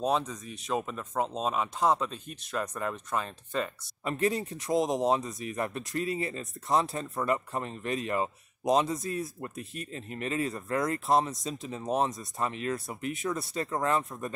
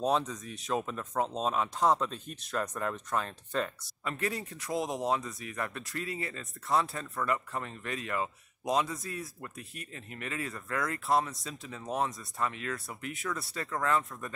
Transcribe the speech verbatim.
lawn disease show up in the front lawn on top of the heat stress that I was trying to fix. I'm getting control of the lawn disease. I've been treating it, and it's the content for an upcoming video. Lawn disease with the heat and humidity is a very common symptom in lawns this time of year, so be sure to stick around for the